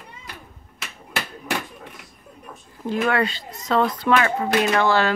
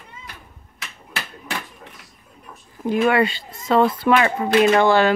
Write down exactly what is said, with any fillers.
You are so smart for being eleven.